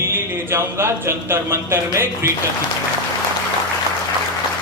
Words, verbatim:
दिल्ली ले जाऊंगा जंतर मंतर में ग्रेटर